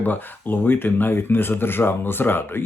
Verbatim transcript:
треба ловити навіть не за державну зраду.